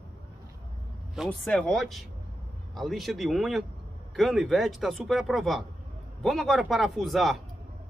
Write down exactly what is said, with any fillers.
Então, serrote, a lixa de unha, canivete, está super aprovado. Vamos agora parafusar